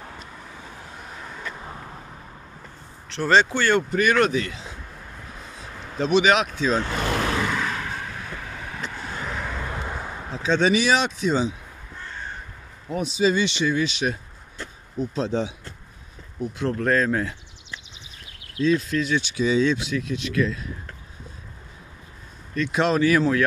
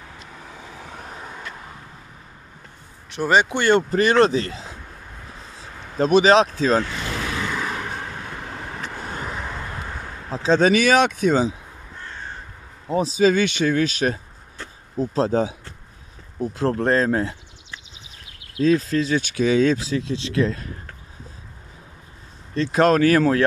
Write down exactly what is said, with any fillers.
Čoveku je u prirodi da bude aktivan, a kada nije aktivan, on sve više i više upada u probleme i fizičke i psihičke i kao nije mu